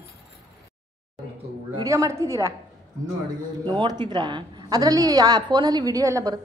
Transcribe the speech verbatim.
Video ಮಾಡ್ತಿದ್ದೀರಾ? ಇನ್ನೂ ಅಡುಗೆ ನೋಡ್ತಿದ್ರಾ? ಅದರಲ್ಲಿ ಫೋನಲ್ಲಿ ವಿಡಿಯೋ ಎಲ್ಲ ಬರುತ್ತೆ.